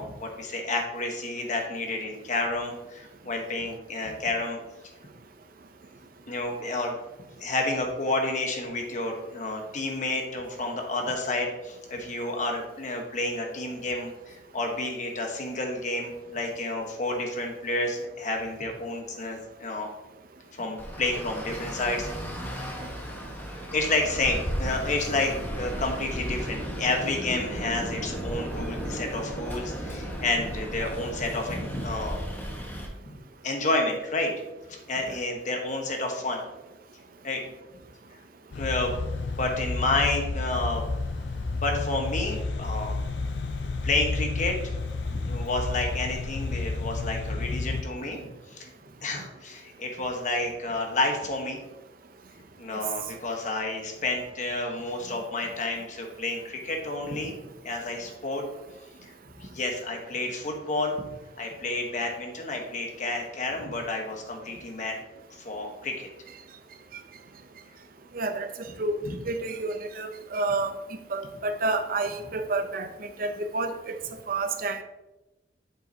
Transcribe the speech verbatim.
what we say accuracy that needed in carom while playing uh, carom, you know, or having a coordination with your uh, teammate from the other side if you are, you know, playing a team game, or be it a single game, like, you know, four different players having their own, uh, you know, from playing from different sides. It's like same, uh, it's like uh, completely different. Every game has its own rule, set of rules, and their own set of uh, enjoyment, right? And uh, their own set of fun, right? Well, but in my uh, but for me, uh, playing cricket was like anything. It was like a religion to me. It was like uh, life for me. No, Yes. because I spent uh, most of my time so playing cricket only as I sport. Yes, I played football, I played badminton, I played ca- carom, but I was completely mad for cricket. Yeah, that's a true. Cricket is unit of uh, people, but uh, I prefer badminton because it's a fast and